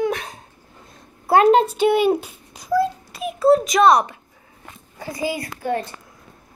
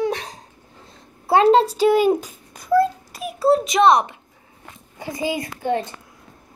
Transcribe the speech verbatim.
Granddad's doing pretty good job because he's good.